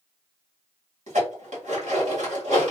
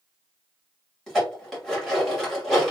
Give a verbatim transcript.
(no speech)